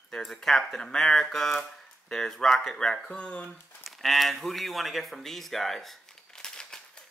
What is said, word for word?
There's a Captain America. There's Rocket Raccoon. And who do you want to get from these guys?